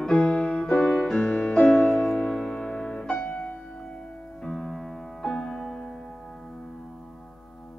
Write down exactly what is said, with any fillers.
(no speech)